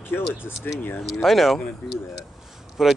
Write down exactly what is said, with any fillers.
kill it to sting you. I mean, it's I know. Not gonna do that. But I